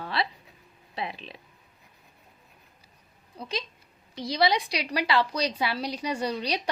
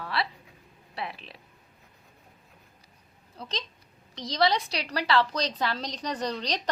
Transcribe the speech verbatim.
Are parallel. Okay, ये वाला statement आपको एग्जाम में लिखना जरूरी है।